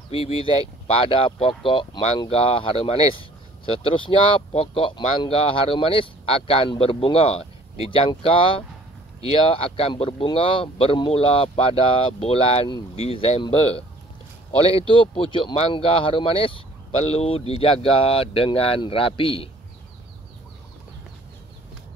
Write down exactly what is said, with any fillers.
bibit pada pokok mangga harum manis. Seterusnya, pokok mangga harum manis akan berbunga. Dijangka ia akan berbunga bermula pada bulan Disember. Oleh itu, pucuk mangga harum manis perlu dijaga dengan rapi.